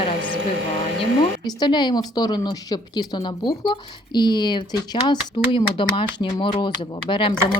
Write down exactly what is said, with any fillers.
Зараз збиваємо, відставляємо в сторону, щоб тісто набухло, і в цей час готуємо домашнє морозиво. Беремо заморожене